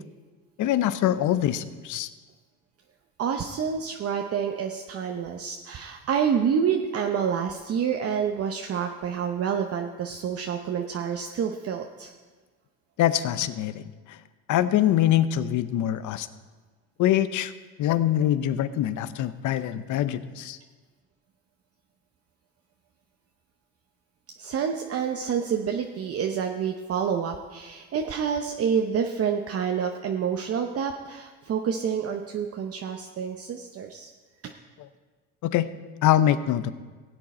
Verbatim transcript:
even after all these years. Austen's writing is timeless. I reread Emma last year and was struck by how relevant the social commentary still felt. That's fascinating. I've been meaning to read more Austen. Which one would you recommend after Pride and Prejudice? Sense and Sensibility is a great follow up. It has a different kind of emotional depth, focusing on two contrasting sisters. Okay, I'll make note of